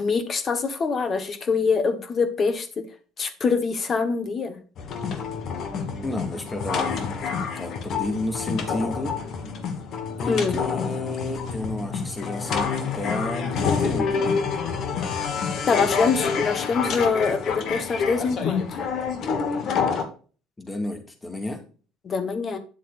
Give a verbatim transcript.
Amigo, que estás a falar? Achas que eu ia a Budapeste desperdiçar um dia? Não, mas espera lá. Está perdido no sentido em que eu não acho que seja assim tão. Tá, nós chegamos, nós chegamos a Budapeste às dez em ponto. Da noite, da manhã? Da manhã.